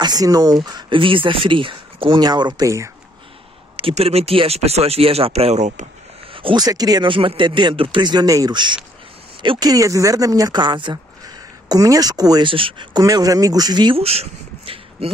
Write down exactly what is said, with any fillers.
assinou Visa Free com a União Europeia, que permitia às pessoas viajar para a Europa. A Rússia queria nos manter dentro, prisioneiros. Eu queria viver na minha casa, com minhas coisas, com meus amigos vivos,